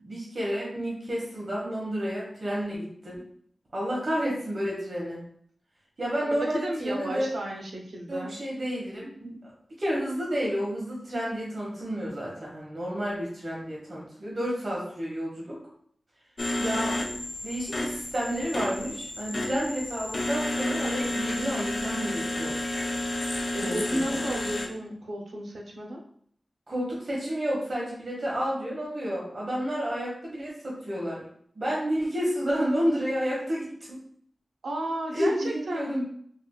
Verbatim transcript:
Bir kere Newcastle'dan Londra'ya trenle gittim. Allah kahretsin böyle treni. Ya ben Buradaki de normalde mi treni yavaş da de aynı çok şekilde? şey değilim. Bir kere hızlı değil. O hızlı tren diye tanıtılmıyor zaten. Hani normal bir tren diye tanıtılıyor. Dört saat sürüyor yolculuk. Ya değişik bir sistemleri varmış. Hani tren bileti aldıktan sonra hani yerini alman gerekiyor. E bileti nasıl alıyorsun koltuğunu seçmeden? Koltuk seçimi yok. Sadece bileti al diyor, alıyor. Adamlar ayakta bilet satıyorlar. Ben Newcastle'dan Londra'ya ayakta gittim. Aa, gerçekten. Bilmiyordum.